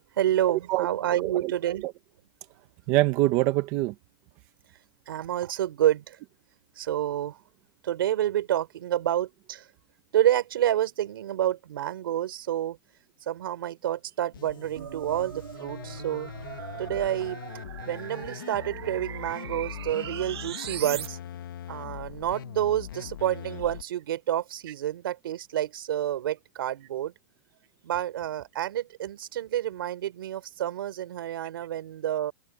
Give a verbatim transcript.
Hello, how are you today? Yeah, I'm good. What about you? I'm also good. So, today we'll be talking about. Today, actually, I was thinking about mangoes, so somehow my thoughts start wandering to all the fruits. So, today I randomly started craving mangoes, the real juicy ones, uh, not those disappointing ones you get off season that taste like uh, wet cardboard. But uh, and it instantly reminded me of summers in Haryana when the